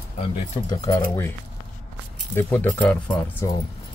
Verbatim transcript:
and they took the car away. They put the car far, so